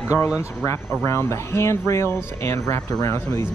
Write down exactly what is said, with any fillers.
garlands wrap around the handrails and wrapped around some of these